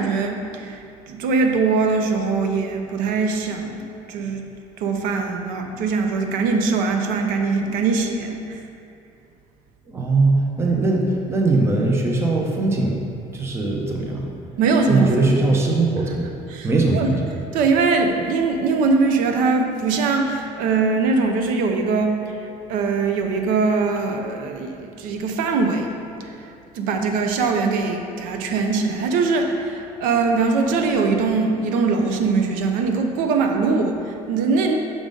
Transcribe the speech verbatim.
觉作业多的时候也不太想就是做饭了，就想说赶紧吃完，吃完赶紧赶紧写。哦，那那那你们学校风景就是怎么样？没有什么。你们学校生活怎么样？没什么风景。对，因为英英国那边学校它不像呃那种就是有一个呃有一个就一个范围，就把这个校园给给它圈起来。它就是呃比方说这里有一栋一栋楼是你们学校，那你过过个马路，那